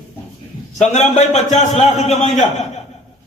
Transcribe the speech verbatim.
સંગ્રામભાઈ પચાસ લાખ રૂપિયા માંગ્યા.